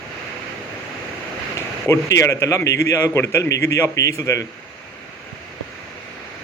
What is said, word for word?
கொட்டி அடத்தெல்லாம் மிகுதியாக கொடுத்தல், மிகுதியாக பேசுதல்.